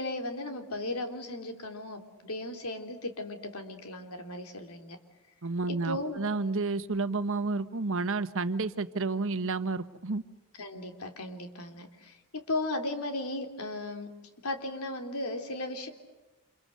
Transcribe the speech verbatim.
வேலைய வந்து நம்ம பகிரவும் செஞ்சுக்கணும். அப்படியும் சேர்ந்து திட்டமிட்டு பண்ணிக்கலாங்கிற மாரி சொல்றீங்க. ஆமாங்க. இப்போ அப்பதான் வந்து சுலபமாவும் இருக்கும். மன சண்டை சச்சரவும் இல்லாம இருக்கும். கண்டிப்பா, கண்டிப்பாங்க. இப்போ அதே மாரி அ பார்த்தீங்கன்னா வந்து சில விஷயம்